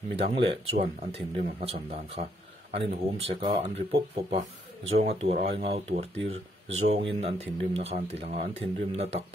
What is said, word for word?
midang le chuan an thin rim ma chon dan kha anin hum seka an ripop popa zonga tur ai ngau tur tir zongin an thin rim na khan tilanga an thin rim na tak